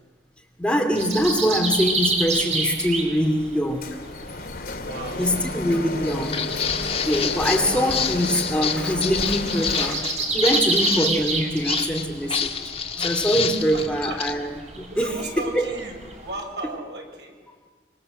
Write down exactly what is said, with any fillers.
That is that's why I'm saying this person is still really young. He's still really young. Yeah, but I saw his um his LinkedIn profile. He went to look for me on LinkedIn and sent a message. So I saw his profile and